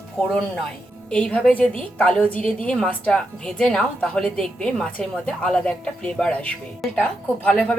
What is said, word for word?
ফোড়ন নয়। এইভাবে যদি কালো জিরে দিয়ে মাছটা ভেজে নাও তাহলে দেখবে মাছের মধ্যে আলাদা একটা ফ্লেভার আসবে। এটা খুব ভালোভাবে